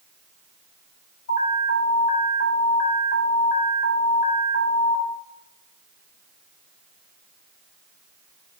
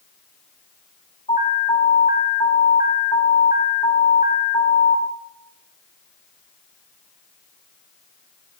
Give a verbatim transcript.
(no speech)